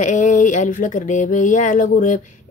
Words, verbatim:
ay alif la kordheebay yaa lagu reeb